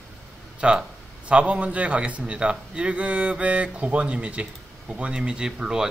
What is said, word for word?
자, 사 번 문제 가겠습니다. 일 급의 구 번 이미지 구 번 이미지 불러와